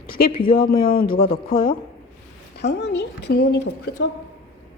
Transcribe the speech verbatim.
두 개 비교하면 누가 더 커요? 당연히 등원이 더 크죠?